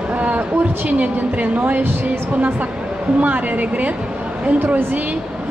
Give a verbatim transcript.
oricine dintre noi, și spun asta cu mare regret, într-o zi